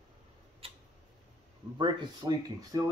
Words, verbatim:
The brake is leaking. Still